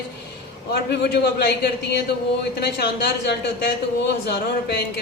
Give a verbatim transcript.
और भी वो जब अप्लाई करती हैं तो वो इतना शानदार रिजल्ट होता है, तो वो हज़ारों रुपए इनके